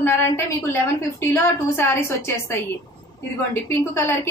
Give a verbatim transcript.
ఉన్నారంటే మీకు eleven fifty లో టూ సారీస్ వచ్చేస్తాయి. ఇదిగోండి పింక్ కలర్ కి